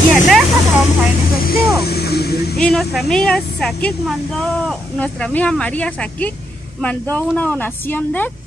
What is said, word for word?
Y el resto se vamos a ir en efectivo. Y nuestra amiga Sakik mandó, nuestra amiga María Sakik mandó una donación de